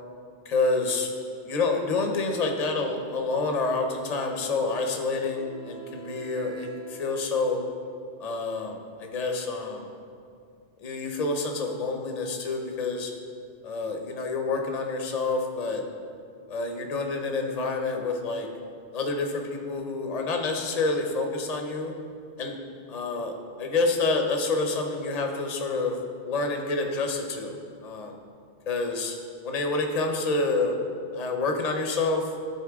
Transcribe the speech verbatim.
Because, you know, doing things like that alone are oftentimes so isolating and can be, uh, it feels so, uh, I guess, um, you, you feel a sense of loneliness too, because, uh, you know, you're working on yourself, but uh, you're doing it in an environment with like other different people who are not necessarily focused on you. And uh, I guess that that's sort of something you have to sort of learn and get adjusted to. Because uh, when, it, when it comes to uh, working on yourself,